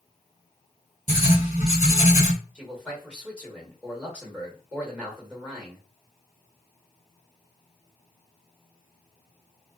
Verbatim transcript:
She will fight for Switzerland or Luxembourg or the mouth of the Rhine.